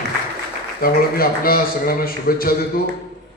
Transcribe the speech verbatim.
त्यामुळे मी आपल्या सगळ्यांना शुभेच्छा देतो.